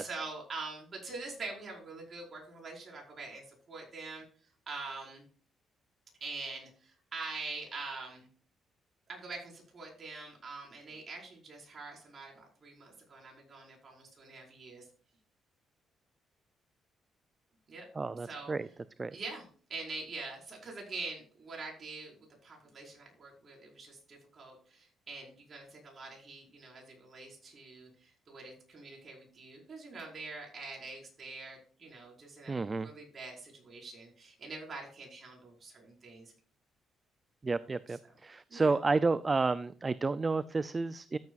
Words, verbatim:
So, um, but to this day, we have a really good working relationship. I go back and support them. Um, and I, um, I go back and support them. Um, and they actually just hired somebody about three months ago, and I've been going there for almost two and a half years. Yep. Oh, that's So, great. That's great. yeah, and they yeah. So, because again, what I did with the population I worked with, it was just difficult, and you're gonna take a lot of heat, you know, as it relates to the way they communicate with you, because you know they're addicts, they're you know just in a Mhm. really bad situation, and everybody can't handle certain things. Yep, yep, yep. So, So I don't um I don't know if this is